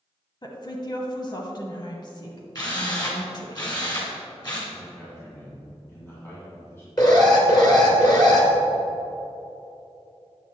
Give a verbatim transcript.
But Fritjof was often homesick and the band took him. What was happening in the height of this period?